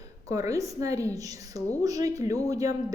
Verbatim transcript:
Корисна річ служить людям